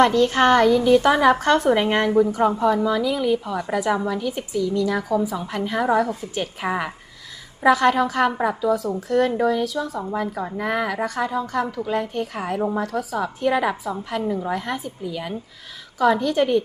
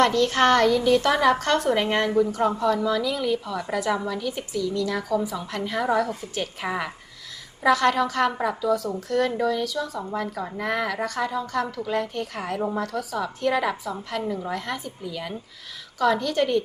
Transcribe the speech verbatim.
สวัสดีค่ะยินดีต้อนรับเข้าสู่รายงานบุญครองพร Morning Report ประจำวันที่สิบสี่มีนาคมสองพันห้าร้อยหกสิบเจ็ดค่ะราคาทองคำปรับตัวสูงขึ้นโดยในช่วงสองวันก่อนหน้าราคาทองคำถูกแรงเทขายลงมาทดสอบที่ระดับ สองพันหนึ่งร้อยห้าสิบ เหรียญก่อนที่จะดีด